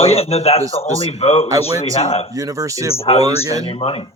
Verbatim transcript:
Oh yeah, no, that's the, the only vote we I went to have, University of Oregon. Your money.